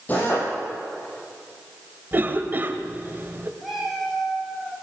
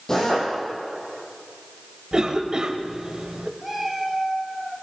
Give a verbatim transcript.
(no speech)